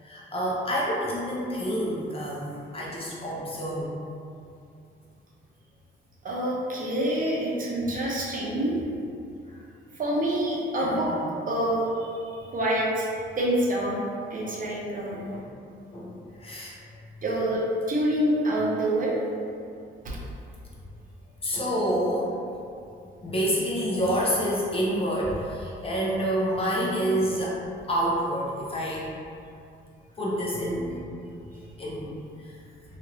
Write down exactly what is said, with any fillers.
Uh, I don't even think um, I just observe. Okay, it's interesting. For me, a book uh, quiets things down. It's like um, uh, tuning out the world. So basically, yours is inward and uh, mine is outward. If I put this in in